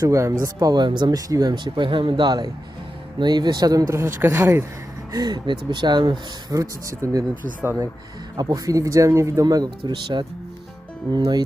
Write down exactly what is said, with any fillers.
Czułem, zaspałem, zamyśliłem się, pojechałem dalej. No i wyszedłem troszeczkę dalej, więc musiałem wrócić się ten jeden przystanek. A po chwili widziałem niewidomego, który szedł. No i